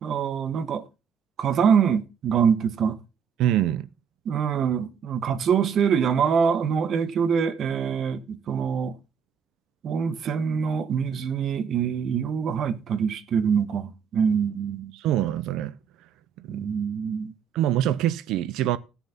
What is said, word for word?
あーなんか、火山岩ですか？うん。うん、活動している山の影響で、えーその、温泉の水に、えー硫黄が入ったりしてるのか。えーそうなんですよね。うんまあもちろん景色、一番